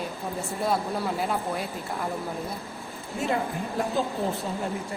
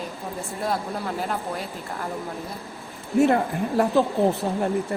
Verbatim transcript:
por decirlo de alguna manera, poética a la humanidad. Mira, las dos cosas, la literatura.